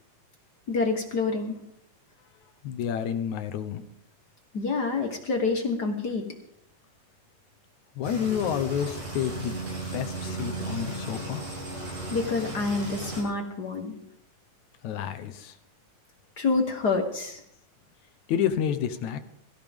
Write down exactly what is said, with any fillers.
They're exploring. They are in my room. Yeah, exploration complete. Why do you always take the best seat on the sofa? Because I am the smart one. Lies. Truth hurts. Did you finish the snack?